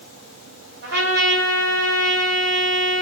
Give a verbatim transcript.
(no speech)